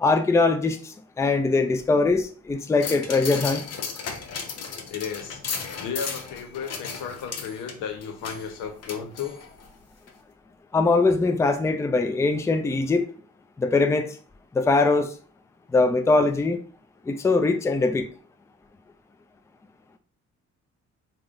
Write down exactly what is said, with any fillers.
Archaeologists and their discoveries. It's like a treasure hunt. It is. Do you have a favorite historical period that you find yourself drawn to? I'm always been fascinated by ancient Egypt, the pyramids, the pharaohs, the mythology. It's so rich and epic.